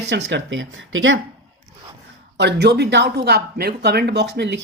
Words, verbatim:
Questions करते हैं, ठीक है। और जो भी डाउट होगा आप मेरे को कमेंट बॉक्स में लिखिए।